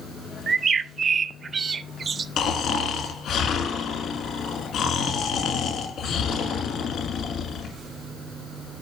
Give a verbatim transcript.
(no speech)